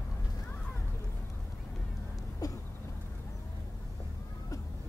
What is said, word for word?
(no speech)